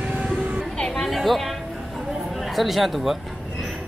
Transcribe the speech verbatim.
Yuk, saya lihat tuh, Pak.